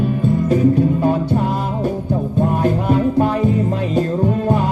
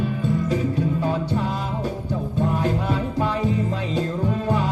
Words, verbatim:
ตื่นขึ้นตอนเช้าเจ้าควายหายไปไม่รู้ว่า